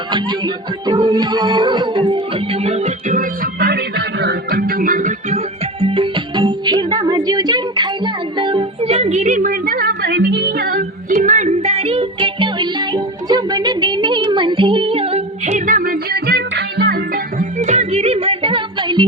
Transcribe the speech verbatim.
हिरदा मजूजन खाइला दो जागिरी मर्दा बनिया ईमानदारी के टोलाई जो बन देने मन थिया हिरदा मजूजन खाइला दो जागिरी मर्दा बनिया।